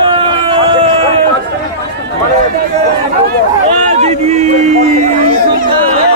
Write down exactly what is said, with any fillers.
দিদি